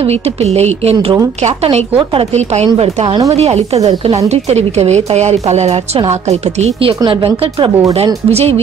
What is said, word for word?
வீட்டு பிள்ளை என்றும் கேப்டனை கோட் படத்தில் பயன்படுத்த அனுமதி அளித்ததற்கு நன்றி தெரிவிக்கவே தயாரிப்பாளர் அர்ச்சனா கல்பதி இயக்குனர் வெங்கட் பிரபுவுடன் விஜய்